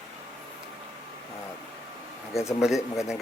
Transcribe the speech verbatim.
Uh, hanggang sa muli, magandang